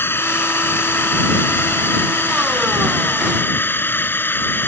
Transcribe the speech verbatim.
(no speech)